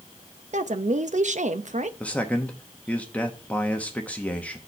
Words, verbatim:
That's a measly shame, Frank. The second is death by asphyxiation.